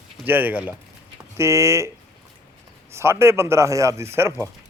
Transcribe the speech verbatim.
ਜਾਇਜ਼ ਗੱਲ ਆ। ਤੇ ਸਾਢੇ ਪੰਦਰਾਂ ਹਜ਼ਾਰ ਦੀ ਸਿਰਫ